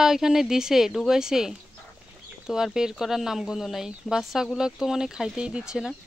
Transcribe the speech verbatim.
এখানে দিছে ডুগাইছে তো আর বের করার নাম গন্ধ নাই বাচ্চাগুলো তো মানে খাইতেই দিচ্ছে না